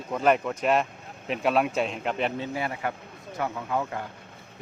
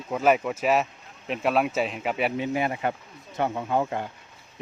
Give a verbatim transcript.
กดไลค์กดแชร์เป็นกำลังใจให้กับแอดมินแน่นะครับช่องของเขากับ